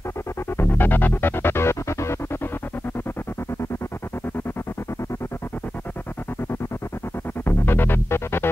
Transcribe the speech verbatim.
(no speech)